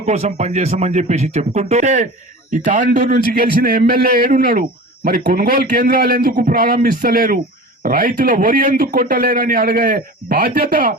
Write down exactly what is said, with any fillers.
కోసం పనిచేస్తామని చెప్పేసి చెప్పుకుంటూ ఈ తాండూరు నుంచి గెలిచిన ఎమ్మెల్యే ఏడున్నాడు, మరి కొనుగోలు కేంద్రాలు ఎందుకు ప్రారంభిస్తలేరు, రైతుల వరి ఎందుకు కొట్టలేరని అడిగే బాధ్యత